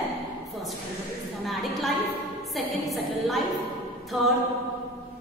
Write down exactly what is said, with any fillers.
First, nomadic life. Second, settled life. Third,